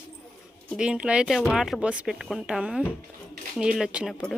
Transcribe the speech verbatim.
దీంట్లో అయితే వాటర్ పోసి పెట్టుకుంటాము నీళ్ళు వచ్చినప్పుడు.